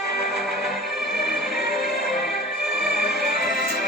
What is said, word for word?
(no speech)